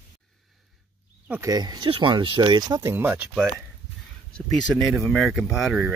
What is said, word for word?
Okay, just wanted to show you. It's nothing much, but it's a piece of Native American pottery right